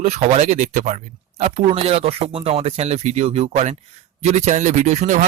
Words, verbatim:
সবার আগে দেখতে পারবেন। আর পুরনো যারা দর্শক বন্ধু আমাদের চ্যানেলে ভিডিও ভিউ করেন, যদি চ্যানেলে ভিডিও শুনে